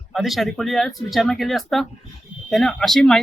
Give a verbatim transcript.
आधी शरीफ अली याच विचारणा केली असता त्याने अशी माहिती